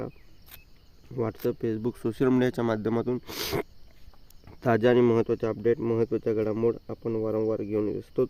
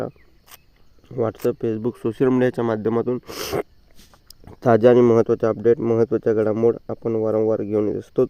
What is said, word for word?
WhatsApp, Facebook, social मीडियाच्या माध्यमातून ताज्या आणि महत्त्वाच्या अपडेट, महत्त्वाच्या घडामोड आपण वारंवार घेऊन येत असतो.